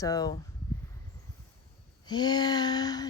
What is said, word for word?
So, yeah,